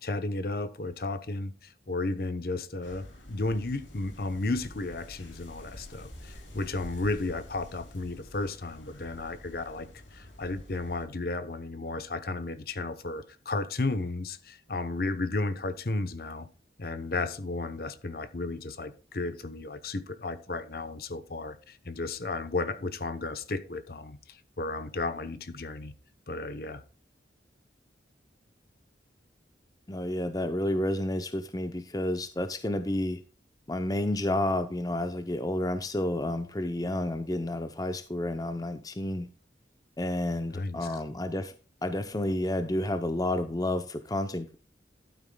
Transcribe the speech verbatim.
chatting it up or talking or even just uh, doing you, m- um, music reactions and all that stuff, which um really I popped out for me the first time, but then I, I got like I didn't, didn't want to do that one anymore, so I kind of made a channel for cartoons, um, re- reviewing cartoons now, and that's the one that's been like really just like good for me, like super like right now and so far, and just um, what which one I'm gonna stick with um for um throughout my YouTube journey. But uh, yeah. No, yeah, that really resonates with me because that's gonna be my main job, you know, as I get older. I'm still um, pretty young. I'm getting out of high school right now. I'm nineteen, and Nice. um, I def I definitely, yeah, do have a lot of love for content